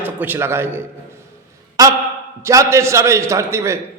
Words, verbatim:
तो कुछ लगाएंगे। अब जाते समय इस धरती में